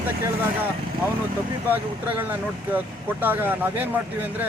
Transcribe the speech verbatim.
ಅಂತ ಕೇಳಿದಾಗ ಅವನು ತಪ್ಪಿಬ್ಬಾಗಿ ಉತ್ತರಗಳನ್ನ ನೋಡ್ ಕೊಟ್ಟಾಗ ನಾವೇನು ಮಾಡ್ತೀವಿ ಅಂದರೆ